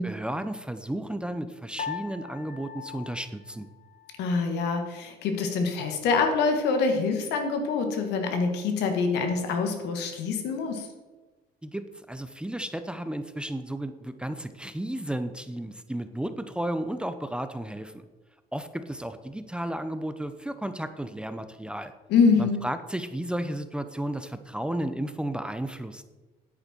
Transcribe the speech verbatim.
Behörden versuchen dann mit verschiedenen Angeboten zu unterstützen. Ah ja, gibt es denn feste Abläufe oder Hilfsangebote, wenn eine Kita wegen eines Ausbruchs schließen muss? Die gibt's. Also viele Städte haben inzwischen sogen ganze Krisenteams, die mit Notbetreuung und auch Beratung helfen. Oft gibt es auch digitale Angebote für Kontakt- und Lehrmaterial. Man Mhm. fragt sich, wie solche Situationen das Vertrauen in Impfungen beeinflussen.